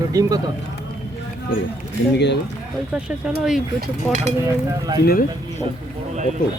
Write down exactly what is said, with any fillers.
ডিম কত ডিম নিয়ে যাবে ওই পাশে চলো ওই কত কিনে নেবে কত